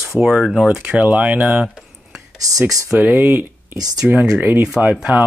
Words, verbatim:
Ford, North Carolina, six foot eight. He's three hundred eighty-five pounds.